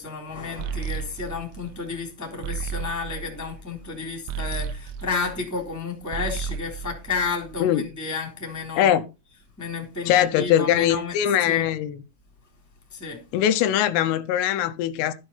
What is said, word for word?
Sono momenti che sia da un punto di vista professionale che da un punto di vista eh, pratico, comunque esci che fa caldo, Mm. quindi è anche Eh, meno, meno certo, ti impegnativo, meno... me- organizzi, ma Sì, sì, invece noi abbiamo il problema qui che a